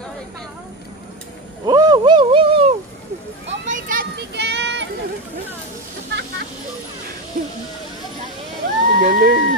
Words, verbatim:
Woo, woo, woo. Oh my God, Miguel! Galing!